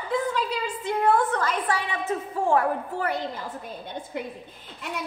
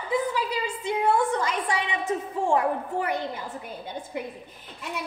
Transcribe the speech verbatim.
This is my favorite cereal, so I signed up to four with four emails. Okay, that is crazy. And then